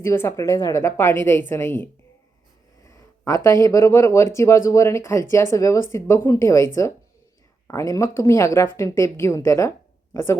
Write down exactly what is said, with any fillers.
दिवस आपल्याला झाडाला पाणी द्यायचं नाही आहे. आता हे बरोबर वरची बाजूवर आणि खालची असं व्यवस्थित बघून ठेवायचं आणि मग तुम्ही ह्या ग्राफ्टिंग टेप घेऊन त्याला असं